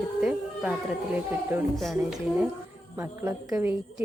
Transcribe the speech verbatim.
എടുത്ത് പാത്രത്തിലേക്ക് ഇട്ട് കൊടുക്കുകയാണ് ചെയ്യുന്നത്. മക്കളൊക്കെ വെയിറ്റ്